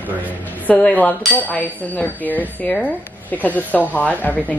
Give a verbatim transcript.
So they love to put ice in their beers here because it's so hot. Everything